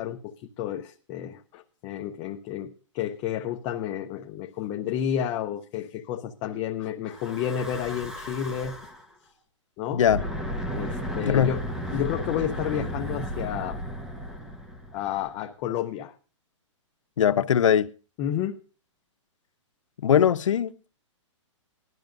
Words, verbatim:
un poquito este, en, en, en qué, qué ruta me, me convendría o qué, qué cosas también me, me conviene ver ahí en Chile, ¿no? Ya. Este, yo, yo creo que voy a estar viajando hacia a, a Colombia. Ya, a partir de ahí. Uh-huh. Bueno, sí.